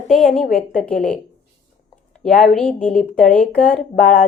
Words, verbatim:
यांनी व्यक्त केले। यावेळी दिलीप तळेकर, बाळा